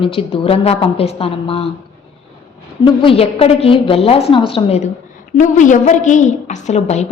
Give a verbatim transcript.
నుంచి దూరంగా పంపేస్తానమ్మా. నువ్వు ఎక్కడికి వెళ్ళాల్సిన అవసరం లేదు. నువ్వు ఎవరికి అస్సలు భయపడ